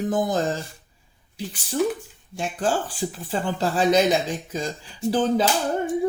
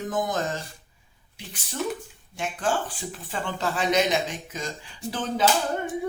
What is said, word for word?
Mon euh, Picsou, d'accord, c'est pour faire un parallèle avec euh, Donald.